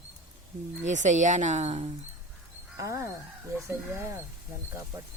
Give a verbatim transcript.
యేసయ్యా నా యేసయ్యా నన్ను కాపాడు.